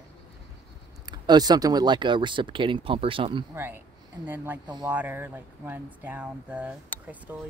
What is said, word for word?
Oh, something with like a reciprocating pump or something. Right. And then like the water like runs down the crystal.